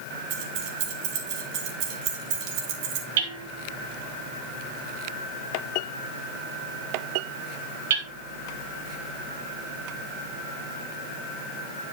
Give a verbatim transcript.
(no speech)